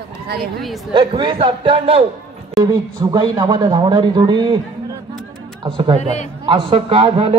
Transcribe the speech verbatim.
एकवीस अठ्ठ्याण्णव. देवी सुगाई नावानं धावणारी जोडी. असं काय असं का झालं.